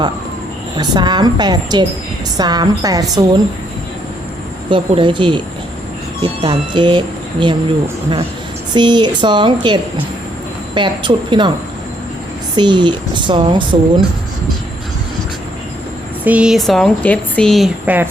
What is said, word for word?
สามแปดเจ็ดสามแปดศูนย์เพื่อผู้ใดที่ติดตามเจ๊เนียมอยู่นะสี่สองเจ็ดแปดชุดพี่น้องสี่สองศูนย์สี่สองเจ็ดสี่แปด